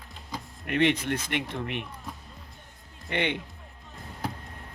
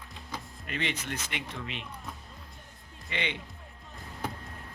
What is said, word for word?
Maybe it's listening to me. Hey,